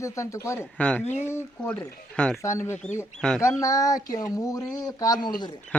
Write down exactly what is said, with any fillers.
ತಂತ ಕೋರಿ ಕಿವಿ ಕೊಡ್ರಿ ಸಣ್ಣ ಬೇಕ್ರಿ ಕಣ್ಣ ಮೂಗ್ರಿ ಕಾಲ್ ನೋಡುದ್ರಿ